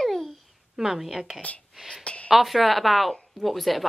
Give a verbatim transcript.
Mummy. Mummy, okay. After about, what was it, about